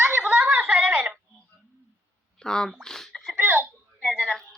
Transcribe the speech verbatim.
Bence bunları bana söylemeyelim. Tamam. Sürpriz olsun dedim.